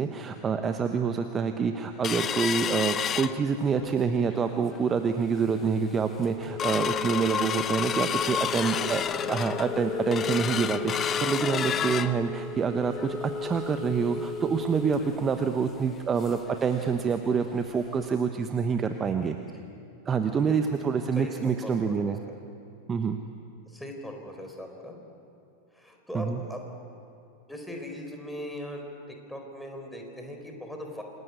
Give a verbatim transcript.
अ, ऐसा भी हो सकता है कि अगर कोई अ, कोई चीज़ इतनी अच्छी नहीं है तो आपको वो पूरा देखने की ज़रूरत नहीं है क्योंकि आप में अ, उसमें मतलब वो होता है ना कि आप उसे अटेंड अ, हाँ अटें अटेंशन नहीं दे पाते। पर लेकिन ऑन द सेम हैंड कि अगर आप कुछ अच्छा कर रहे हो तो उसमें भी आप इतना फिर वो उतनी अ, मतलब अटेंशन से या पूरे अपने फ़ोकस से वो चीज़ नहीं कर पाएँगे। हाँ जी, तो मेरे इसमें थोड़े से सही मिक्स सही मिक्स्ड थॉट ओपिनियन है। प्रोसेस है। हुँ, हुँ। सही थॉट प्रोसेस है आपका। तो हुँ, अब हुँ। अब जैसे रील्स में या टिकटॉक में हम देखते हैं कि बहुत